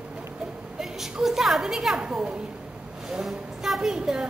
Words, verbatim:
Scusate, mica a voi. Sapete?